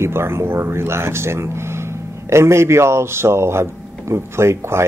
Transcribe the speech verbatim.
people are more relaxed and and maybe also have played quiet